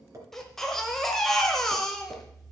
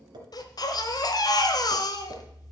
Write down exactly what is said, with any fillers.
(no speech)